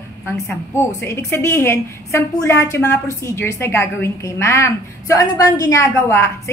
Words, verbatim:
ang sampu. So, ibig sabihin, sampu lahat yung mga procedures na gagawin kay ma'am. So, ano bang ginagawa sa